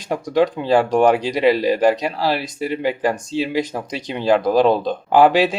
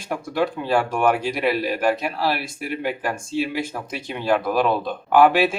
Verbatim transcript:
beş nokta dört milyar dolar gelir elde ederken analistlerin beklentisi yirmi beş nokta iki milyar dolar oldu. A B D